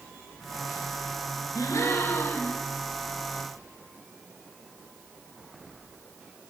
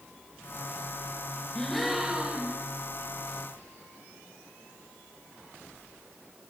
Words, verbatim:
(no speech)